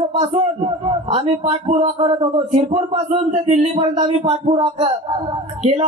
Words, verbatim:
पासून आम्ही पाठपुरावा करत होतो. शिरपूर पासून ते दिल्ली पर्यंत आम्ही पाठपुरावा केला.